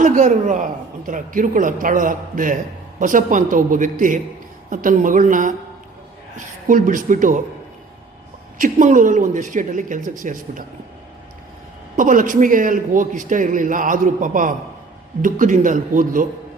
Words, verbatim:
ಪಾಲುಗಾರರ ಒಂಥರ ಕಿರುಕುಳ ತಾಳಲಾಗದೆ ಬಸಪ್ಪ ಅಂತ ಒಬ್ಬ ವ್ಯಕ್ತಿ ತನ್ನ ಮಗಳನ್ನ ಸ್ಕೂಲ್ ಬಿಡಿಸ್ಬಿಟ್ಟು ಚಿಕ್ಕಮಗಳೂರಲ್ಲಿ ಒಂದು ಎಸ್ಟೇಟಲ್ಲಿ ಕೆಲಸಕ್ಕೆ ಸೇರಿಸ್ಬಿಟ್ಟ. ಪಾಪ ಲಕ್ಷ್ಮಿಗೆ ಅಲ್ಲಿಗೆ ಹೋಗೋಕೆ ಇಷ್ಟ ಇರಲಿಲ್ಲ, ಆದರೂ ಪಾಪ ದುಃಖದಿಂದ ಅಲ್ಲಿ ಹೋದ್ಲು.